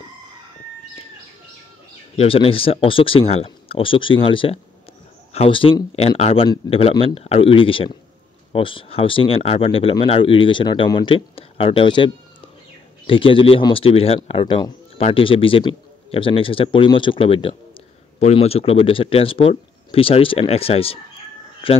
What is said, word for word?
ইয়াৰ পিছত নেক্সট আছে অশোক সিংহাল অশোক সিংহাল হৈছে হাউচিং এণ্ড আৰবান ডেভেলপমেণ্ট আৰু irrigation housing and urban development আৰু ইৰিগেশ্যনৰ তেওঁ মন্ত্ৰী আৰু তেওঁ হৈছে ঢেকিয়াজুলি সমষ্টিৰ বিধায়ক আৰু তেওঁ পাৰ্টি হৈছে বিজেপি ইয়াৰ পিছত নেক্সট আছে পৰিমল শুক্লবৈদ্য পৰিমল শুক্লবৈদ্য হৈছে ট্ৰেন্সপৰ্ট ফিচাৰিজ এণ্ড এক্সাইজ